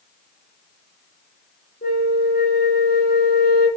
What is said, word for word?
(no speech)